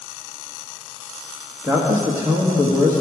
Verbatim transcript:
That was the tone of the words